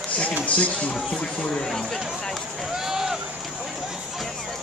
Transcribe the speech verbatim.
Second and six from the thirty-four yard line.